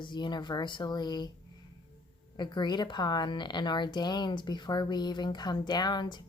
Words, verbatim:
is universally agreed upon and ordained before we even come down to